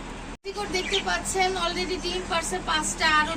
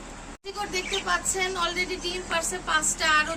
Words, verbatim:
দেখতে পাচ্ছেন অলরেডি ডিম পারছে পাঁচটা, আরো